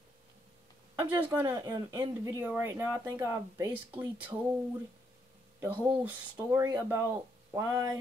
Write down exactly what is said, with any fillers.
I'm just gonna um, end the video right now. I think I've basically told the whole story about why